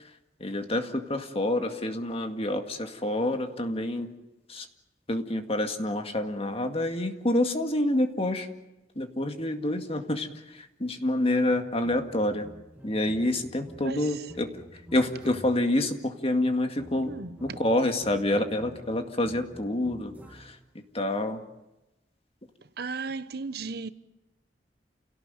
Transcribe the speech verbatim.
Ele até foi para fora, fez uma biópsia fora, também, pelo que me parece, não acharam nada e curou sozinho depois, depois de dois anos, de maneira aleatória. E aí, esse tempo todo, Mas, eu, eu, eu falei isso porque a minha mãe ficou no corre, sabe? Ela, ela, ela que fazia tudo e tal. ah, entendi.